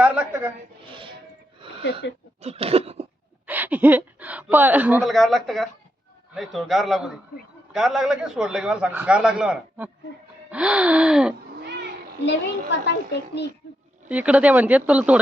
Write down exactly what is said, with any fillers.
Car लागतं का? पर गार लागतं का? नाही थोडं गार लागू दे. गार लागलं की सोडलं की मला सांग. गार लागलं मला. नवीन पतंग टेक्निक इकडे ते म्हणते तुला थोडं